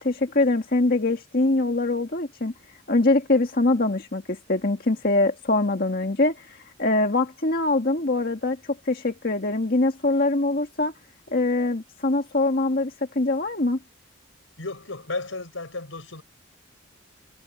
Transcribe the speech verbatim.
Teşekkür ederim. Senin de geçtiğin yollar olduğu için öncelikle bir sana danışmak istedim kimseye sormadan önce. Ee, vaktini aldım bu arada. Çok teşekkür ederim. Yine sorularım olursa e, sana sormamda bir sakınca var mı? Yok yok, ben sana zaten dosyaları